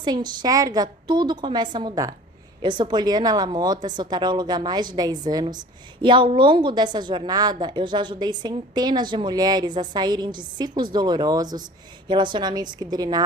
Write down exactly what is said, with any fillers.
você enxerga, tudo começa a mudar. Eu sou Poliana Lamota, sou taróloga há mais de dez anos e ao longo dessa jornada eu já ajudei centenas de mulheres a saírem de ciclos dolorosos, relacionamentos que drenaram